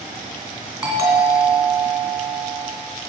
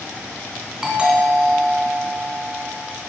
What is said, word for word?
(no speech)